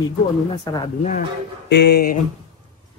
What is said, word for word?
Igo, ano na, sarado na. Eh,